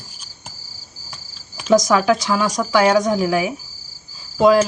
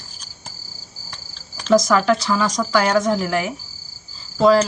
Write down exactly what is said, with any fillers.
आपला साठा छान असा तयार झालेला आहे. पोळ्याला